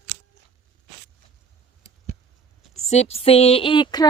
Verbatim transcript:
สิบสี่อีกครั้ง